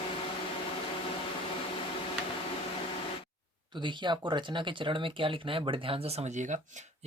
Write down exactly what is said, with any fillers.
तो देखिए आपको रचना के चरण में क्या लिखना है, बड़े ध्यान से समझिएगा।